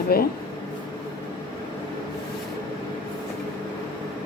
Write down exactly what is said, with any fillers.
হবে।